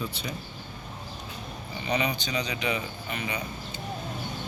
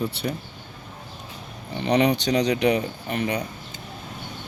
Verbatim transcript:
হচ্ছে মনে হচ্ছে না যেটা আমরা